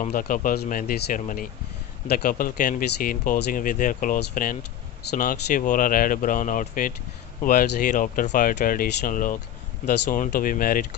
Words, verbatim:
From the couple's Mehndi ceremony. The couple can be seen posing with their close friend. Sonakshi wore a red-brown outfit, while Zaheer opted for a traditional look. The soon-to-be married